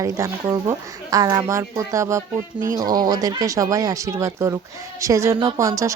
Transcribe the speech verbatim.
দান করব আর আমার পোতা বা পুতনি ও ওদেরকে সবাই আশীর্বাদ করুক। সেজন্য পঞ্চাশ